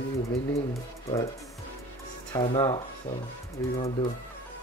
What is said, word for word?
You're winning, but it's timeout, so what are you gonna do?